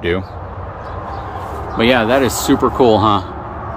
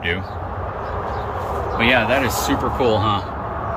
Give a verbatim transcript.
do. But yeah, that is super cool, huh?